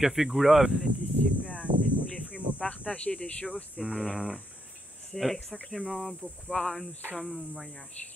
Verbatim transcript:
Café Goula. C'était super. Je voulais vraiment partager des choses. Mmh. C'est exactement pourquoi nous sommes en voyage.